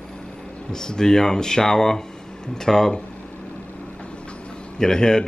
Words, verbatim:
This is the um, shower tub. Get a hair